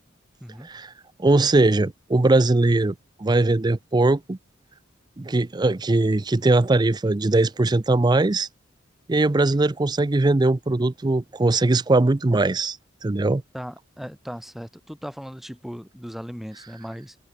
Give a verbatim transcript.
Uhum. Ou seja, o brasileiro vai vender porco que, ah, que, que tem a tarifa de dez por cento a mais, e aí o brasileiro consegue vender um produto, consegue escoar muito mais, entendeu? Tá, é, tá certo. Tu tá falando, tipo, dos alimentos, né? Mas